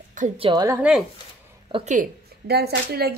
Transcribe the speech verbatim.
kerja lah kan. Okey. Dan satu lagi